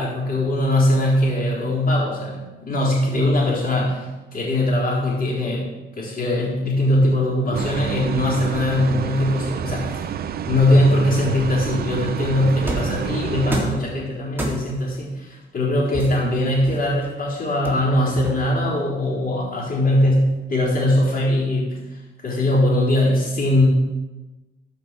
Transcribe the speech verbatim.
Porque uno no hace más que un pago, o sea, no, si es que de una persona que tiene trabajo y tiene, que sé yo, distintos tipos de ocupaciones, eh, no hace nada imposible, o sea, no tienes por qué sentirte así. Yo te entiendo que te pasa a ti, le pasa a mucha gente también que se siente así, pero creo que también hay que dar espacio a, a no hacer nada o, o, o a simplemente tirarse en el sofá y, qué sé yo, por un día sin